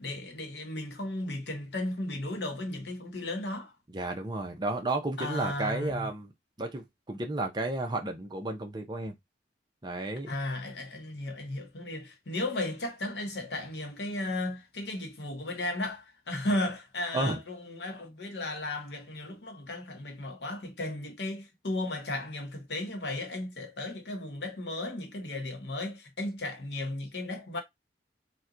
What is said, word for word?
để để mình không bị cạnh tranh, không bị đối đầu với những cái công ty lớn đó. Dạ đúng rồi, đó đó cũng chính là cái À, um, đó chu- cũng chính là cái uh, hoạch định của bên công ty của em. Đấy. à anh, anh, anh hiểu anh hiểu hướng đi. Nếu vậy chắc chắn anh sẽ trải nghiệm cái ờ, cái cái dịch vụ của bên em đó. Ờ, À, cũng em cũng biết là làm việc nhiều lúc nó cũng căng thẳng mệt mỏi quá, thì cần những cái tour mà trải nghiệm thực tế như vậy á, anh sẽ tới những cái vùng đất mới, những cái địa điểm mới, anh trải nghiệm những cái nét văn